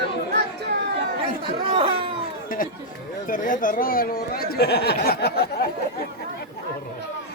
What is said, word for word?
Ternyata roh lo raja.